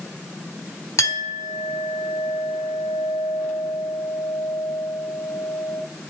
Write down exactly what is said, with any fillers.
(no speech)